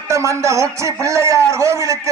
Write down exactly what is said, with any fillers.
அந்த உச்சி பிள்ளையார் கோவிலுக்கு